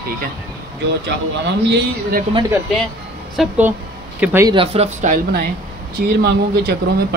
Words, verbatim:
ठीक है, जो चाहो। हम यही रेकमेंड करते हैं सबको कि भाई रफ रफ स्टाइल बनाएं, चीर मांगों के चक्करों में